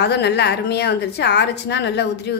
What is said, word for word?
அதுவும் நல்லா அருமையாக வந்துருச்சு. ஆறுச்சுன்னா நல்லா உதிரி